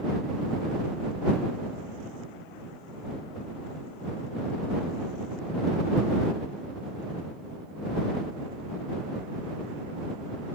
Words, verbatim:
(no speech)